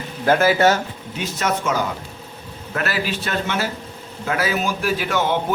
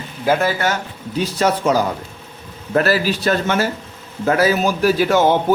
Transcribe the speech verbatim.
ব্যাটারিটা ডিসচার্জ করা হবে। ব্যাটারি ডিসচার্জ মানে ব্যাটারির মধ্যে যেটা অপ